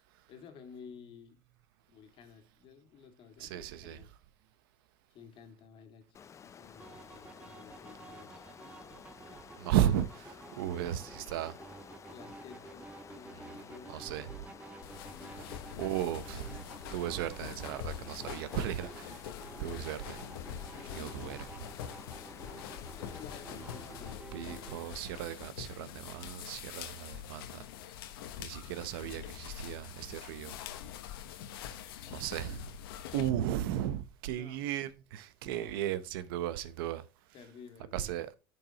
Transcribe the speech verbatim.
Eso fue muy vulcano. Yo los conocí. Sí, sí, sí. ¿Quién canta, baila? No. Uh, este está. No sé. Uh, tuve suerte en esa, la verdad que no sabía cuál era. Tuve suerte. Dios bueno. Pico, Sierra de Can, Sierra de Man, Sierra de Demanda. Ni siquiera sabía que existía este río. No sé. Uh, qué bien, qué bien, sin duda, sin duda. Acá se,